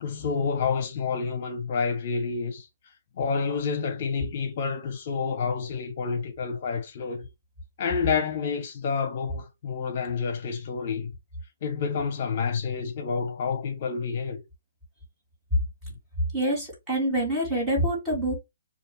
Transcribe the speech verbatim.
to show how small human pride really is, or uses the teeny people to show how silly political fights look. And that makes the book more than just a story. It becomes a message about how people behave. Yes, and when I read about the book,